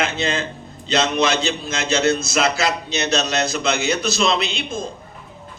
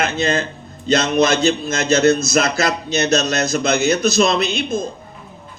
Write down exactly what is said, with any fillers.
yang wajib ngajarin zakatnya dan lain sebagainya itu suami ibu.